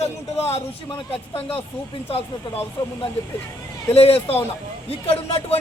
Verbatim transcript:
ఉంటుందో ఆ రుచి మనం ఖచ్చితంగా చూపించాల్సిన అవసరం ఉందని చెప్పి తెలియజేస్తా ఉన్నా. ఇక్కడ ఉన్నటువంటి